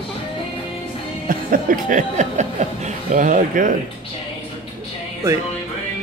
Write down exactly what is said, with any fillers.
Okay. Well, good. Wait.